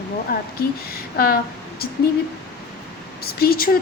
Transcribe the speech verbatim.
वो आपकी जितनी भी स्पिरिचुअल